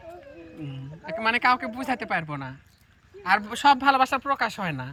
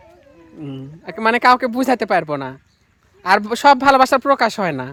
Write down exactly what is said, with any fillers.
মানে কাউকে বুঝাতে পারবো না, আর সব ভালোবাসার প্রকাশ হয় না।